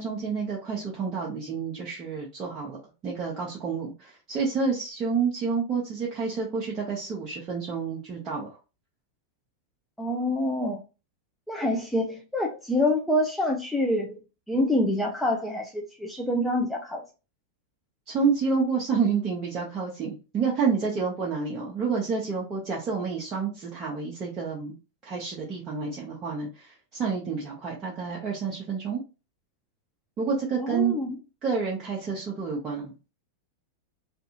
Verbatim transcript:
中间那个快速通道已经就是做好了，那个高速公路，所以从从吉隆坡直接开车过去大概四五十分钟就到了。哦，那还行。那吉隆坡上去云顶比较靠近，还是去士根庄比较靠近？从吉隆坡上云顶比较靠近，你要看你在吉隆坡哪里哦。如果是在吉隆坡，假设我们以双子塔为这个开始的地方来讲的话呢，上云顶比较快，大概二三十分钟。不过这个跟哦，个人开车速度有关哦。